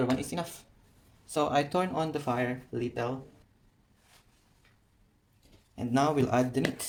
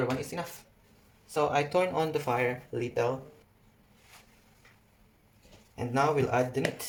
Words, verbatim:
one is enough. So I turn on the fire a little. And now we'll add the meat.